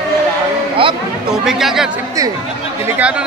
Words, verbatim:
Up, tubig agad, simti. Delikado na.